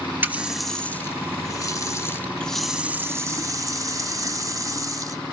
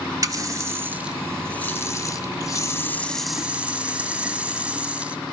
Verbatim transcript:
(no speech)